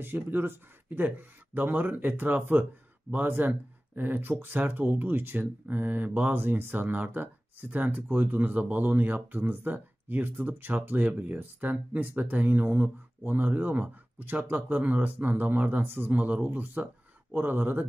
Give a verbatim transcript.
yaşayabiliyoruz. Bir de damarın etrafı bazen e, çok sert olduğu için e, bazı insanlarda stenti koyduğunuzda, balonu yaptığınızda yırtılıp çatlayabiliyor. Stent nispeten yine onu onarıyor ama bu çatlakların arasından damardan sızmalar olursa oralara da